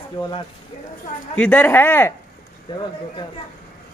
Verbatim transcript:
किधर है?